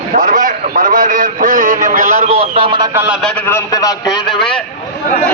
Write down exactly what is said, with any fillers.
ಬರ್ಬೇಡ್ರಿ ಅಂತ ನಿಮ್ಗೆಲ್ಲರಿಗೂ ಒತ್ತಾಯ ಮಾಡಕ್ಕಲ್ಲ ಅಡ್ಡಾಡಿದ್ರಂತೆ ನಾವು ಕೇಳಿದ್ದೇವೆ.